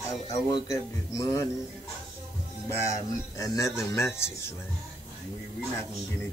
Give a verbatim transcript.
I, I woke up this morning by another message, man. We, we're not gonna get into